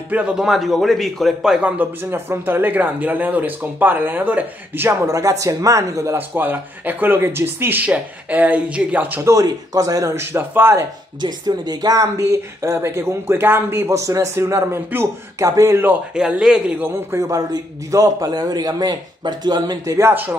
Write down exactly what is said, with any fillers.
il pilota automatico con le piccole, e poi quando bisogna affrontare le grandi l'allenatore scompare. L'allenatore, diciamolo ragazzi, è il manico della squadra, è quello che gestisce eh, i calciatori, cosa che non è riuscito a fare, gestione dei cambi, eh, perché comunque i cambi possono essere un'arma in più. Capello e Allegri, comunque io parlo di, di top, allenatori che a me particolarmente piacciono.